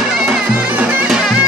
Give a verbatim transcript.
(no speech)